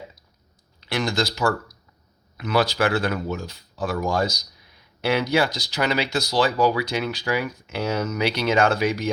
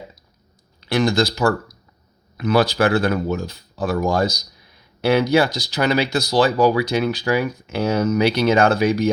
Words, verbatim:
into this part much better than it would have otherwise. And yeah, just trying to make this light while retaining strength and making it out of A B S.